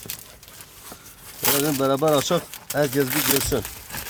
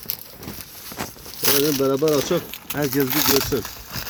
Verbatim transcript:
Gelin beraber açalım. Herkes bir görsün.